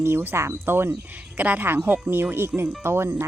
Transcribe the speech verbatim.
นิ้วสามต้นกระถางหกนิ้วอีกหนึ่งต้นนะ